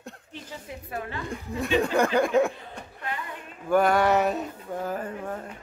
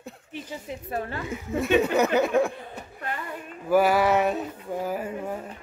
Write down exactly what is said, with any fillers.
Die zit zo, né? Bye. Bye. Bye. Bye.